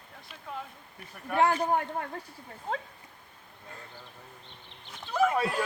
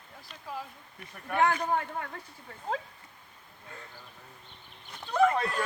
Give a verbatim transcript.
Я ще кажу. Ти ще кажеш? Да, давай, давай, вистачи. Ой!